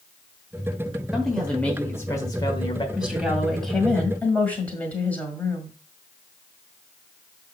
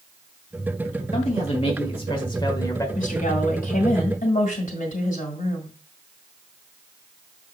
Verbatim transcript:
Something has been making its presence felt in your bed. Mister Galloway came in and motioned him into his own room.